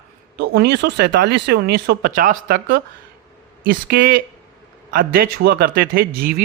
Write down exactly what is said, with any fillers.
तो उन्नीस सौ सैंतालीस से उन्नीस सौ पचास तक इसके अध्यक्ष हुआ करते थे जीवी